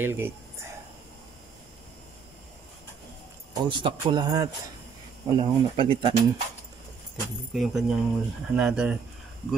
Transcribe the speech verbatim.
tailgate. All stock po lahat, wala akong napalitan. Ito ko yung kanyang another